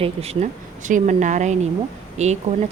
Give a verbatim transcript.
హరే కృష్ణ. శ్రీమన్నారాయణ ఏమో ఏ కోన